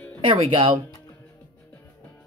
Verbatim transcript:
There we go.